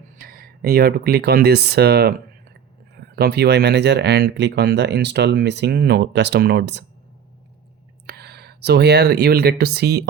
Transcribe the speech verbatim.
you have to click on this uh, ComfyUI manager and click on the install missing node, custom nodes. So here you will get to see